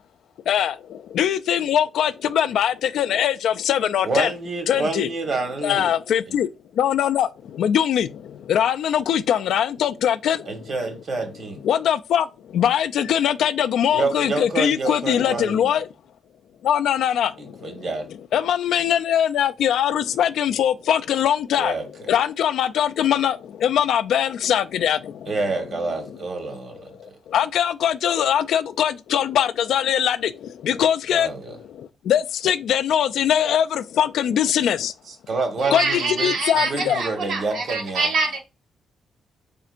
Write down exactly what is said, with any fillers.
Uh, do you think what got Chuban by taking the age of seven or ten, year, twenty, uh, fifteen? No, no, no. Majungni. Ran no kuch kang ran talk track it. What the fuck? By taking a kind of more equity Latin Lloyd? No, no, no, no. A man Mingan, I respect him for a fucking long time. Ran John, my daughter, man, a man, a bell sack. Yeah, I can't catch I can't catch Barkazali Ladi because they stick their nose in every fucking business. What did you